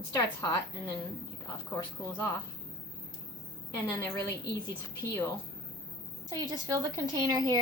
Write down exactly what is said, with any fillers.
It starts hot and then it of course cools off. And then they're really easy to peel. So you just fill the container here.